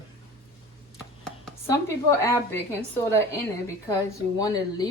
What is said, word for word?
Some people add baking soda in it because you want to leave